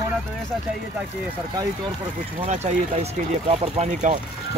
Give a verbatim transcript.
होना तो ऐसा चाहिए था कि सरकारी तौर पर कुछ होना चाहिए था, इसके लिए प्रॉपर पानी का